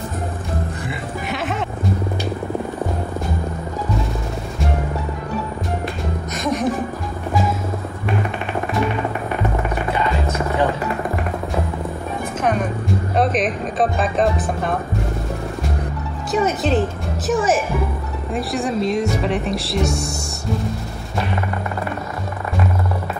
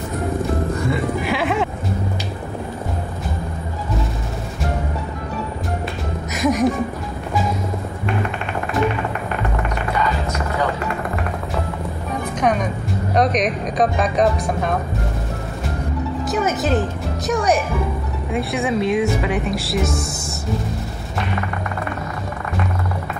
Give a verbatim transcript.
Got it. Killed it. That's kind of... Okay, it got back up somehow. Kill it, kitty! Kill it! I think she's amused, but I think she's...